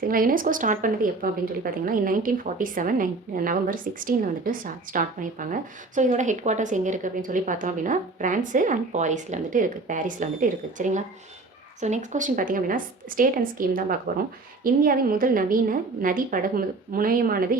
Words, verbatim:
சரிங்களா. UNESCO start பண்ணது எப்போ அப்படின்னு சொல்லி பார்த்தீங்கன்னா nineteen forty seven nine November sixteen வந்துட்டு ஸ்டார்ட் பண்ணியிருப்பாங்க. ஸோ இதோட ஹெட் குவார்ட்டர்ஸ் எங்கே இருக்குது அப்படின்னு சொல்லி பார்த்தோம் அப்படின்னா ஃப்ரான்ஸு அண்ட் பாரிஸில் வந்துட்டு இருக்குது, பாரிஸில் வந்துட்டு இருக்குது. சரிங்களா. ஸோ நெக்ஸ்ட் கொஸ்டின் பார்த்திங்க அப்படின்னா ஸ்டேட் அண்ட் ஸ்கீம் தான் பார்க்க போகிறோம். இந்தியாவின் முதல் நவீன நதி படகு முனையமானது